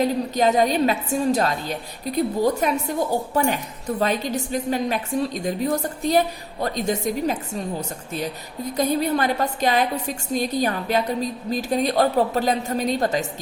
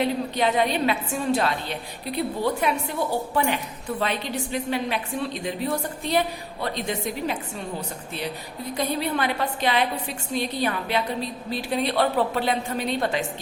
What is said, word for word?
किया जा रही है मैक्सिमम जा रही है, क्योंकि बोथ एंड से वो ओपन है, तो y की डिस्प्लेसमेंट मैक्सिमम इधर भी हो सकती है और इधर से भी मैक्सिमम हो सकती है, क्योंकि कहीं भी हमारे पास क्या है, कोई फिक्स नहीं है कि यहाँ पे आकर मीट करेंगे और प्रॉपर लेंथ हमें नहीं पता इसकी।